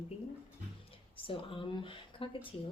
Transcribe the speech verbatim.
So um cockatiel